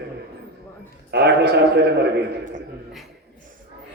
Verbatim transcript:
आठ वर्ष आपल्याला मर गई